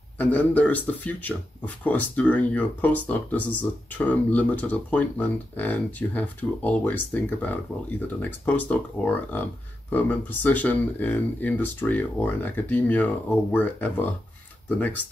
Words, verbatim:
And then there is the future. Of course, during your postdoc, this is a term-limited appointment, and you have to always think about, well, either the next postdoc or um, permanent position in industry or in academia or wherever the next